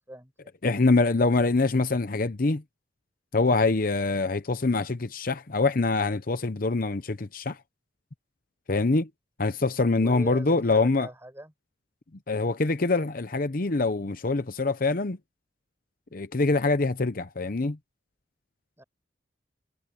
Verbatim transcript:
فاهم. احنا ما- لو ما لقيناش مثلا الحاجات دي، هو هي هيتواصل مع شركة الشحن، او احنا هنتواصل بدورنا من شركة الشحن. فاهمني؟ هنستفسر منهم وهي برضو لو تجيبها لك هم. على حاجة. هو كده كده الحاجة دي لو مش هو اللي خسرها فعلا، كده كده الحاجة دي هترجع. فاهمني؟